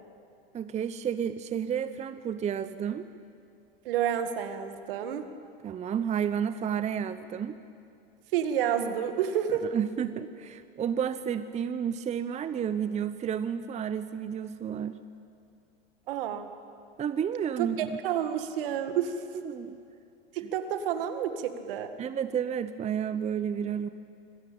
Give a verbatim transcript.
Okey. Şehre, şehre Frankfurt yazdım. Floransa yazdım. Tamam. Hayvana fare yazdım. Fil yazdım. O bahsettiğim şey var ya, video. Firavun faresi videosu var. Aa, Ha, bilmiyor çok musun? geç kalmışım. TikTok'ta falan mı çıktı? Evet evet, bayağı böyle viral oldu.